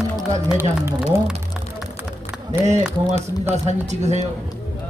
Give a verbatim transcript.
회장으로 네 고맙습니다. 사진 찍으세요.